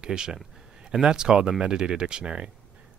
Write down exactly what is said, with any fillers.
location, and that's called the metadata dictionary.